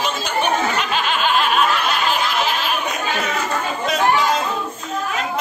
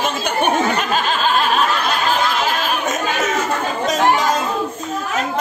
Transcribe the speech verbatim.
Bang tahu.